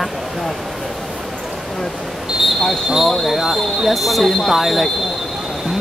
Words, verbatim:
好嚟啦！一線大力。